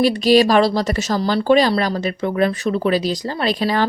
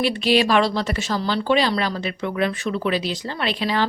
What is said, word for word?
সঙ্গীত গেয়ে ভারত মাতাকে সম্মান করে আমরা আমাদের প্রোগ্রাম শুরু করে দিয়েছিলাম। আর এখানে